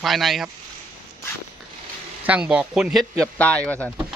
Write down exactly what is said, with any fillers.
ภายในครับช่างบอกคนเฮ็ดเกือบตายว่าสัน